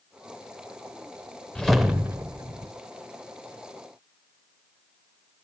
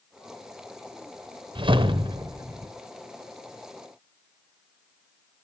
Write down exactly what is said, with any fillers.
(no speech)